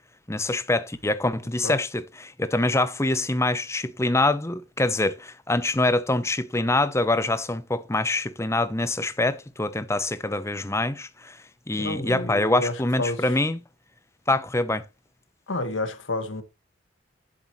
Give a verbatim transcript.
nesse aspecto. E é como tu disseste, eu, eu também já fui assim mais disciplinado, quer dizer, antes não era tão disciplinado, agora já sou um pouco mais disciplinado nesse aspecto e estou a tentar ser cada vez mais. Não, E, e epá, eu e acho que acho pelo que menos para fazes. mim está a correr bem. Ah, e acho que fazes